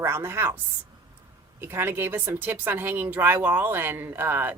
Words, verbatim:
around the house. He kind of gave us some tips on hanging drywall and uh,